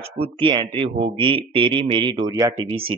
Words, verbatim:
राजपूत की एंट्री होगी तेरी मेरी डोरिया टीवी सीरियल